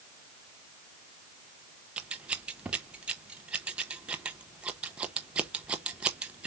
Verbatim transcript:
(no speech)